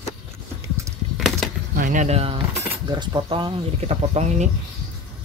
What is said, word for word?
Nah ini ada garis potong, jadi kita potong ini